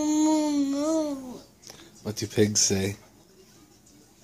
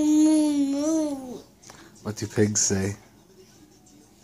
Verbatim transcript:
Moo moo. What do pigs say?